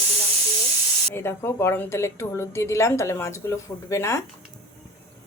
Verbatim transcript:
এই দেখো গরম তেলে একটু হলুদ দিয়ে দিলাম, তাহলে মাছগুলো ফুটবে না।